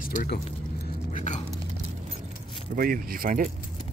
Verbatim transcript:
Where'd it go? Where'd it go? What about you? Did you find it?